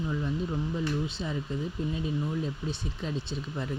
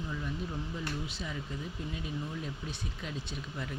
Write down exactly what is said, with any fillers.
நூல் வந்து ரொம்ப லூஸாக இருக்குது. பின்னாடி நூல் எப்படி சிக்க அடிச்சிருக்கு பாருங்க.